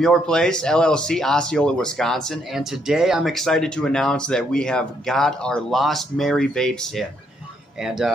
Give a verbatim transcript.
Your Place L L C, Osceola, Wisconsin, and today I'm excited to announce that we have got our Lost Mary vapes in. And uh,